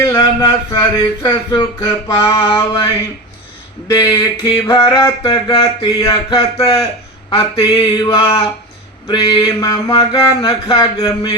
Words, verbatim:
मिलन सरिस सुख पावहीं, देखी भरत गति अखत अतीवा, प्रेम मगन खग में